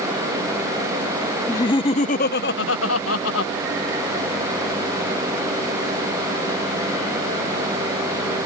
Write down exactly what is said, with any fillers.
(no speech)